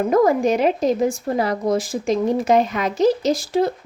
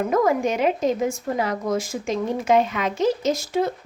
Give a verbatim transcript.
ಒಂದೆರಡು table spoon ಆಗುವಷ್ಟು ತೆಂಗಿನಕಾಯಿ ಹಾಕಿ ಎಷ್ಟು